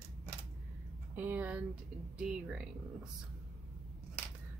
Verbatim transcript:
and D rings.